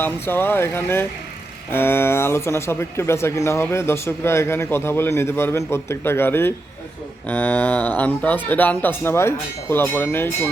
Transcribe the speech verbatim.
দাম চাওয়া, এখানে আলোচনা সাপেক্ষে বেচা কিনা হবে। দর্শকরা এখানে কথা বলে নিতে পারবেন প্রত্যেকটা গাড়ি। আনটাস, এটা আনটাস না ভাই, খোলা পড়ে নেই।